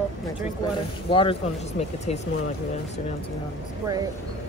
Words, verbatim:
Drink water. Water's gonna just make it taste more like it yesterday, to be honest. Right.